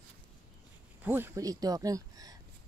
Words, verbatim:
พูดพูดอีกดอกหนึ่ง